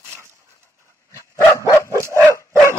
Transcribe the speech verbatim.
(no speech)